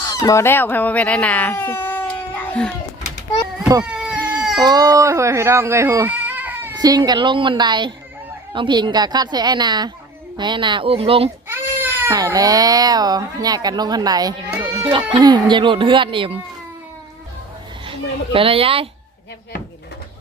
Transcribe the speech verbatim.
บ่ได้เอาไปมาเป็นไอ้นาโอ้ยโหพี่น้องเลยโหชิงกันลงบันไดน้องพิงกับคัดใส่ไอ้นาไอ้นาอุ้มลงหายแล้วแยกกันลงบันไดอย่าหลุดเฮือนอิ่มเป็นอะไรยาย